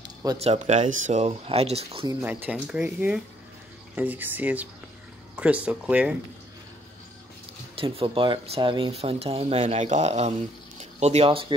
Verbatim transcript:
What's up, guys? So I just cleaned my tank right here. As you can see, it's crystal clear. ten foot bar, savvy, fun time, and I got um well the Oscar